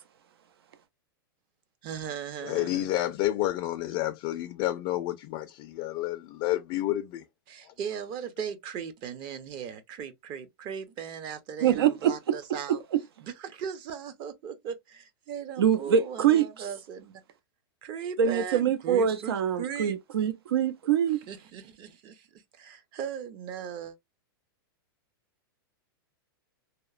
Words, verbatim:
Hey, these apps, they working on this app, so you never know what you might see. You gotta let let it be what it be. Yeah, what if they creeping in here? Creep, creep, creeping after they done blocked us out. Blocked us out. They done Do creeps. Us and creeping. Sing it to me four creep, times. Creep, creep, creep, creep. creep. Oh, no.